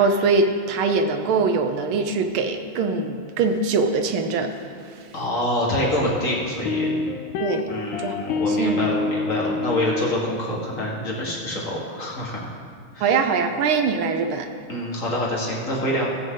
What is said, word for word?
所以他也能够有能力去给更更久的签证。哦，它也更稳定，所以对，嗯，我明白了，我明白了。那我也做做功课，看看日本适不适合我。好呀好呀，欢迎你来日本。嗯，好的好的，行，再回聊。